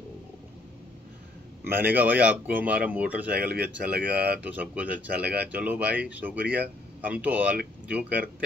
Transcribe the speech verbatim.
मैंने कहा भाई आपको हमारा मोटरसाइकिल भी अच्छा लगा तो सब कुछ अच्छा लगा, चलो भाई शुक्रिया। हम तो ऑल जो करते